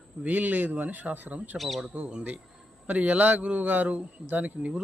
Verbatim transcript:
వీల్లేదు అని శాస్త్రం చెప్పబడుతూ ఉంది. మరి ఎలా గురువుగారు దానికి నివృత్తి